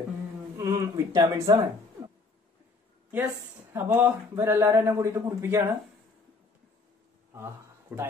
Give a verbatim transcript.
Vitamins ആണ്. Yes, അപ്പോ ഇവരെല്ലാരും എന്നെ കൂടിയിട്ട് കുടിപ്പിക്കാണ്.